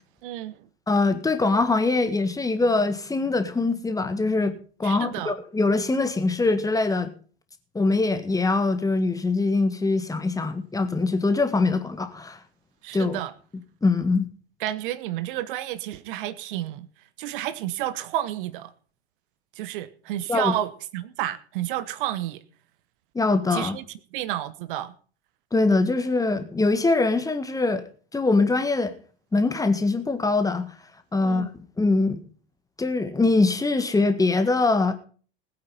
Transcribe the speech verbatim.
嗯。呃，对广告行业也是一个新的冲击吧，就是广告有是的。有了新的形式之类的，我们也也要就是与时俱进去想一想，要怎么去做这方面的广告。就，是的。嗯，感觉你们这个专业其实还挺，就是还挺需要创意的，就是很需要要想法，很需要创意，要的。其实也挺费脑子的。对的，就是有一些人甚至就我们专业的门槛其实不高的，呃，嗯。嗯，就是你去学别的，